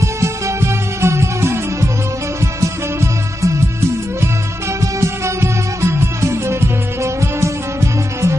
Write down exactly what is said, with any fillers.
(no speech)